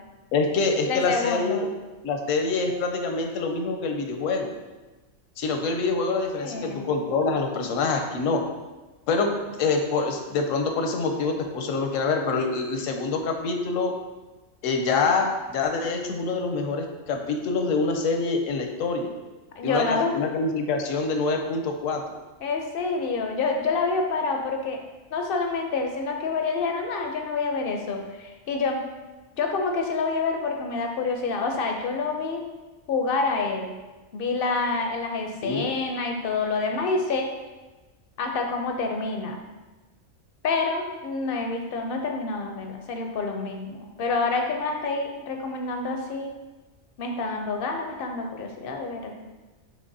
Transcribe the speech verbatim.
Es que, es que del la serie, segundo. la serie es prácticamente lo mismo que el videojuego. Sino que el videojuego la diferencia es que tú Sí. controlas a los personajes, aquí no. Pero eh, por- de pronto por ese motivo tu esposo no lo quiere ver. Pero el, el segundo capítulo eh, ya, ya de hecho es uno de los mejores capítulos de una serie en la historia. Tiene Yo una, ca- una no. calificación de nueve punto cuatro. En serio, yo, yo la había parado porque no solamente él, sino que varios dijeron, no, yo no voy a ver eso. Y yo, yo como que sí lo voy a ver porque me da curiosidad. O sea, yo lo vi jugar a él, vi la, las escenas y todo lo demás y sé hasta cómo termina. Pero no he visto, no he terminado de ver la serie por lo mismo. Pero ahora que me la estáis recomendando así, me está dando ganas, me está dando curiosidad de ver.